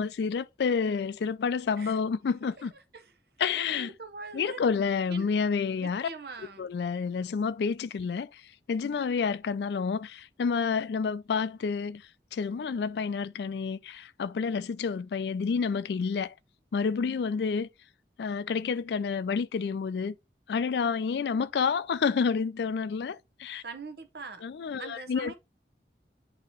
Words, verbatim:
ஓ! சிறப்பு. சிறப்பான சம்பவம். இருக்கும்பொழுது இருக்கும்ல. என் உண்மையாவே யாருக்கு நிச்சயமா. இருக்கும்ல. இதுல சும்மா பேச்சுக்கு இல்ல. நிஜமாவே யாருக்கா இருந்தாலும், நம்ம நம்ம பார்த்து, "ச்சே ரொம்ப நல்ல பையனா இருக்கானே!" அப்படிலாம் ரசிச்ச ஒரு பையன் திடீர்னு நமக்கு இல்ல. மறுபடியும் வந்து அ கிடைக்கிறதுக்கான வழி தெரியும்போது, "அடடா! ஏன் நமக்கா?" அப்படின்னு தோணும்ல? கண்டிப்பா. ஆ அந்த நீங்க சமய